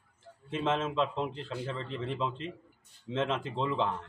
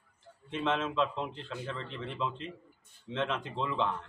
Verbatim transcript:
फिर मैंने उनका फ़ोन की, संध्या बेटी अभी नहीं पहुंची, मेरा नाती गोलू कहाँ है।